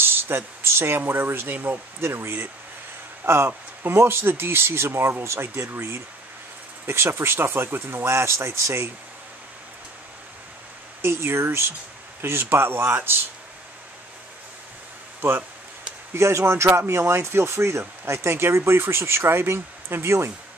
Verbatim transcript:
that Sam, whatever his name wrote, didn't read it. Uh, but most of the D Cs and Marvels I did read, except for stuff like within the last, I'd say, eight years. I just bought lots. But you guys want to drop me a line, feel free to. I thank everybody for subscribing and viewing.